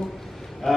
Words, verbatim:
Uh,